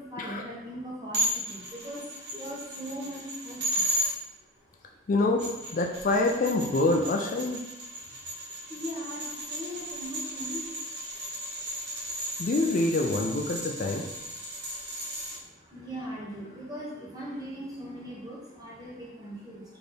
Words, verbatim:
You know that fire can burn or shine. Do you read a one book at a time? Yeah, I do. Because if I'm reading so many books, I will get confused.